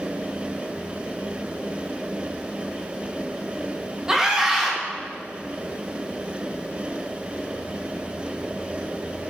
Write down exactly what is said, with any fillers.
(no speech)